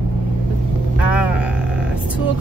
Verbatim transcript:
Uh, it's two o'clock.